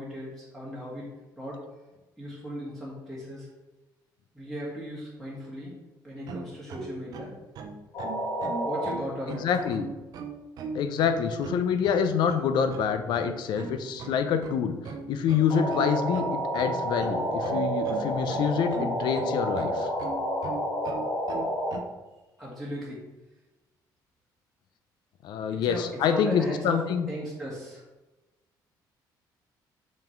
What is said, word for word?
it helps and how it not useful in some places. We have to use mindfully when it comes to social media. What's your thought on that? Exactly. Exactly. Social media is not good or bad by itself. It's like a tool. If you use it wisely, it adds value. If you if you misuse it, it drains your life. Absolutely. Uh, It's a yes, it's I not think a this is natural something. youngsters.